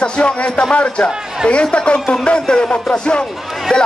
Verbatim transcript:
en esta marcha, en esta contundente demostración de la